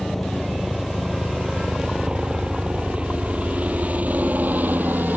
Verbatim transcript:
(no speech)